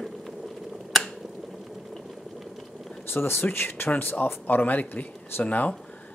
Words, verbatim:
So the switch turns off automatically. So now